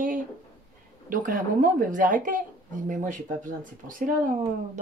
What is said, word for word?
Donc à un moment, ben, vous arrêtez. Mais moi, j'ai pas besoin de ces pensées-là dans, dans